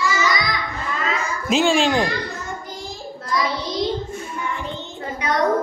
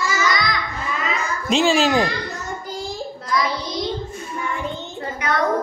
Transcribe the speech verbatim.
धीमे धीमे